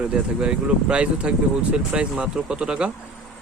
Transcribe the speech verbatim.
দেওয়া থাকবে। এগুলো প্রাইসও থাকবে হোলসেল প্রাইস মাত্র কত টাকা?